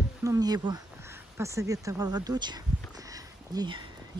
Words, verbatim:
Но мне его посоветовала дочь. И